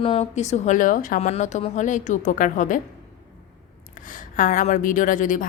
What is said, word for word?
কিছু হলেও সামান্যতম হলে একটু উপকার হবে। আর আমার ভিডিওটা যদি